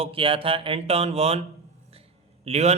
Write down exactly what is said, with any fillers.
किया था Anton von Leone